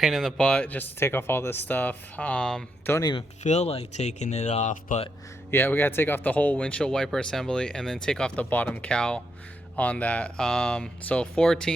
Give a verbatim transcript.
pain in the butt just to take off all this stuff. Um, don't even feel like taking it off, but yeah, we gotta take off the whole windshield wiper assembly and then take off the bottom cowl on that. Um, so fourteen